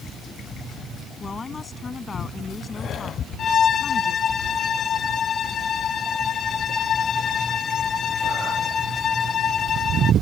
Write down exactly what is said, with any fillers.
Well, I must turn about and lose no time. Come, Jake.